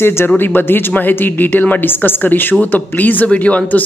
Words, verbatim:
તે જરૂરી બધી જ માહિતી ડિટેલમાં ડિસ્કસ કરીશું, તો પ્લીઝ વિડીયો અંત